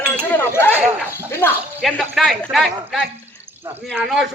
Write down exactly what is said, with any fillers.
நீ அனௌன்ஸ்